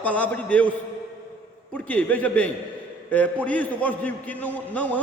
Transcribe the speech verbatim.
palavra de Deus. Por quê? Veja bem, é, por isso eu vos digo que não, não